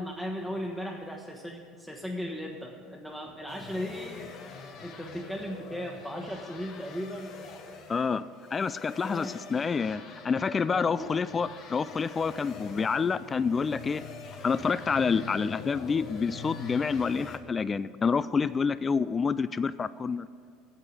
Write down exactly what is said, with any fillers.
معايا من اول امبارح بتاع سيسجل الانتر، انما العشرة دي انت بتتكلم في كام؟ في عشر سنين تقريبا. اه ايوه بس كانت لحظه استثنائيه يعني. انا فاكر بقى رؤوف خليف هو رؤوف خليف هو كان بيعلق، كان بيقول لك ايه، انا اتفرجت على على الاهداف دي بصوت جميع المعلقين حتى الاجانب، كان رؤوف خليف بيقول لك ايه ومودريتش بيرفع الكورنر